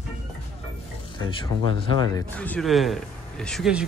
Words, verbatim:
저런 거 하나 사가야 되겠다. 휴게실에 휴게실